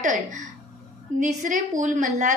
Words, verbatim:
निसरे pool Malhar